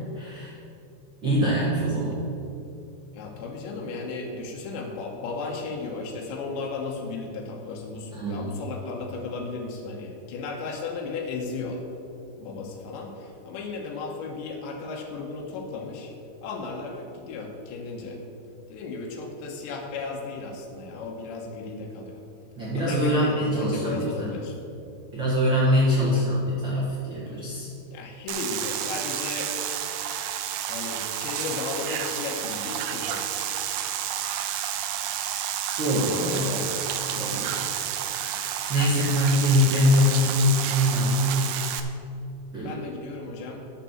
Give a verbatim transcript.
İyi dayanmış o zaman. Ya tabii canım, yani düşünsene, ba- baban şey diyor işte, sen onlarla nasıl birlikte takılırsın, bu, ya bu Hmm. salaklarla takılabilir misin, hani kendi arkadaşlarını bile eziyor babası falan, ama yine de Malfoy bir arkadaş grubunu toplamış, onlarla gidiyor kendince. Dediğim gibi çok da siyah beyaz değil aslında ya, o biraz gride kalıyor. Yani biraz Ama gene öğrenmeye bence çalışan bir taraf. karizmatikler. Biraz öğrenmeye çalışan bir taraf diyebiliriz. Ya Harry gibi sadece yani kendini dağılmak isteyen bir kişi. Doğru. Neyse ben de gideceğim. Ben de gidiyorum hocam.